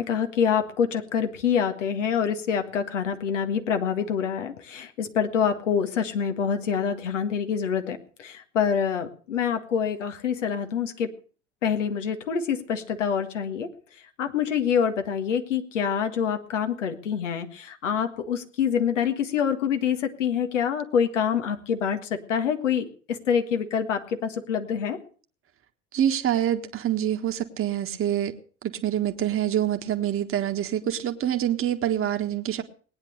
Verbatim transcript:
कहा कि आपको चक्कर भी आते हैं और इससे आपका खाना-पीना भी प्रभावित हो रहा है। इस पर तो आपको सच में बहुत ज़्यादा ध्यान देने की ज़रूरत है। पर अ, मैं आपको एक आखिरी सलाह दूँ उसके पहले मुझे थोड़ी-सी स्पष्टता और चाहिए। आप मुझे ये और बताइए कि क्या जो आप काम करती हैं, आप उसकी ज़िम्मेदारी किसी और को भी दे सकती हैं क्या? कोई काम आपके बाँट सकता है? कोई इस तरह के विकल्प आपके पास उपलब्ध हैं? जी, शायद हाँ जी, हो सकते हैं ऐसे कुछ मेरे मित्र हैं जो मतलब मेरी तरह जैसे कुछ लोग तो हैं जिनके परिवार हैं, जिनकी शक